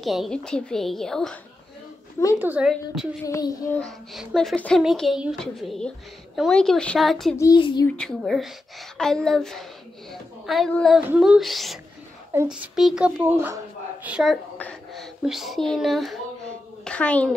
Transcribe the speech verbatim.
making a YouTube video. Made those other YouTube videos. My first time making a YouTube video. I want to give a shout out to these YouTubers. I love, I love Moose, Unspeakable, Shark, Musina, Kind.